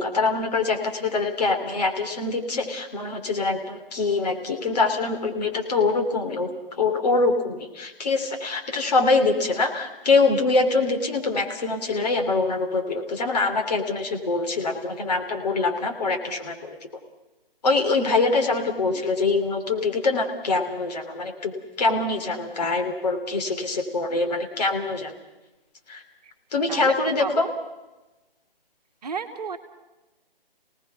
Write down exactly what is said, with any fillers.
তারা মনে করে যে একটা ছেলে তাদেরকে মেয়ে অ্যাটেনশন দিচ্ছে, মনে হচ্ছে যে একদম কি না কি, কিন্তু আসলে ওই মেয়েটা তো ওরকমই ওরকমই ঠিক আছে। এটা সবাই দিচ্ছে না, কেউ দুই একজন দিচ্ছে, কিন্তু ম্যাক্সিমাম ছেলেরাই আবার ওনার উপর বিরক্ত। যেমন আমাকে একজন এসে বলছিল, তোমাকে নামটা বললাম না, পরে একটা সময় বলে দিব। ওই ওই ভাইয়াটা এসে আমাকে বলছিল যে এই নতুন দিদিটা না কেমন জানো, মানে একটু কেমনই জানো, গায়ের উপর ঘেসে ঘেসে পড়ে, মানে কেমন জানো। তুমি খেয়াল করে দেখো। হ্যাঁ তো